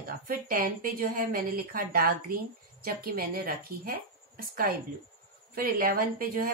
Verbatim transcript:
फिर टेन पे जो है मैंने लिखा डार्क ग्रीन, जबकि मैंने रखी है स्काई ब्लू। फिर इलेवन पे जो है